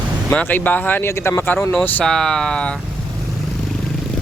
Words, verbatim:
Mga kaibahan, nga kita makaroon no, sa